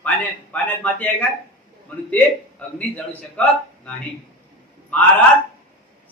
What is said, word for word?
पाण्यात पाण्यात माती आहे का, म्हणून ते अग्नी जळू शकत नाही. महाराज